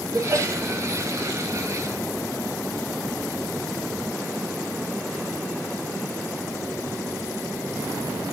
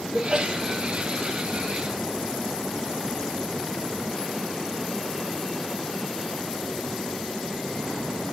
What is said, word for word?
(no speech)